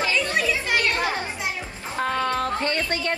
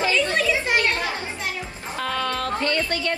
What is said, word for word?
Paisley gets to be last. Oh, Paisley gets